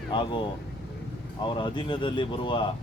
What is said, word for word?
ಹಾಗೂ ಅವರ ಅಧೀನದಲ್ಲಿ ಬರುವ